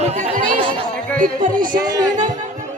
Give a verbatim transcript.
परेशान है ना।